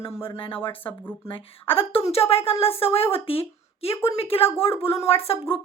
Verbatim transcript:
Number नाही ना WhatsApp group नाही. आता तुमच्या बायकांना सवय होती की एकूणमेकीला गोड बोलून व्हॉट्सअप ग्रुप